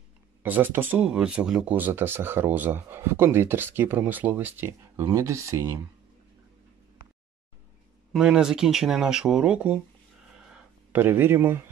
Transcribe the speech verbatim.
Застосовуються глюкоза та сахароза в кондитерській промисловості, в медицині. Ну і на закінчення нашого уроку перевіримо